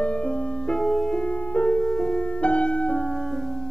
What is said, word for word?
(no speech)